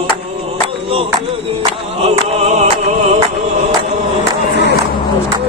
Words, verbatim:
Allah